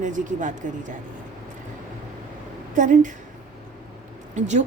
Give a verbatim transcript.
Energy की बात करी जा रही है। करंट जो